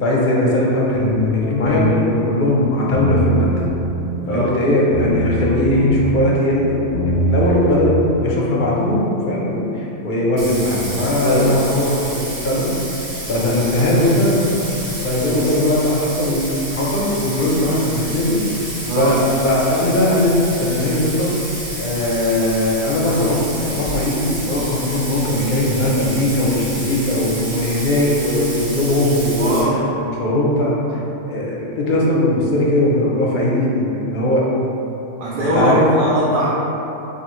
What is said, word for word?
عايز زي مثلا مبلغ المجانين معايا كلهم كلهم عتاولة في المادة. فقلت ايه يعني اخليه يشوف ورقتي يعني الاول، هم دول ويشوفها بعدهم فاهم، ويوزن معاهم. فانا خلاص استنى، فسلمتها له كده. فزي ما قلت بقى اللي حصل حصل والفلوس كمان حصلت. فبعد كده تسليم بالظبط انا بقى خلاص خلاص عيد خلاص المفروض ممكن جاي من امريكا وامريكا وهناك وهم وأوروبا. لقيته اصلا بيبص لي كده ورافع ايدي اللي هو هتلاقيه انت هو عارف. رافع ضغط عنك.